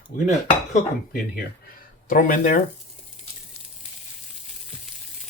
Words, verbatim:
We're going to cook them in here. Throw them in there.